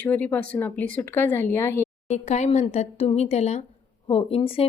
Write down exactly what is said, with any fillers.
ईश्वरीपासून आपली सुटका झाली आहे. काय म्हणतात तुम्ही त्याला? हो, इन्सेंट